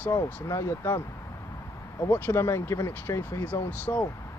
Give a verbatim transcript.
soul, so now you're done. And what should a man give in exchange for his own soul?